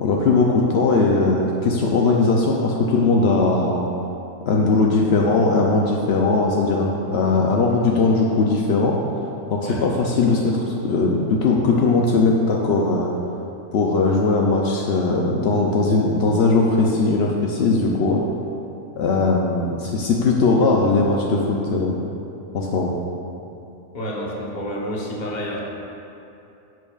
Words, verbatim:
On n'a plus beaucoup de temps et euh, question organisation parce que tout le monde a un boulot différent, un rang différent, c'est-à-dire un, un, un emploi du temps du coup différent. Donc c'est pas facile de se mettre, euh, de tout- que tout le monde se mette d'accord euh, pour euh, jouer un match euh, dans, dans une, dans un jour précis, une heure précise du coup. Euh, c'est c'est plutôt rare les matchs de foot euh, en ce moment. Ouais, non, je comprends. Ouais, moi aussi, pareil, hein.